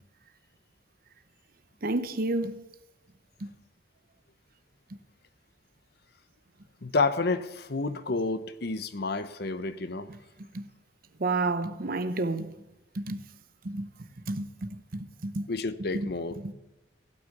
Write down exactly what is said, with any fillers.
Thank you. Definite food court is my favorite, you know. Wow, mine too. We should take more.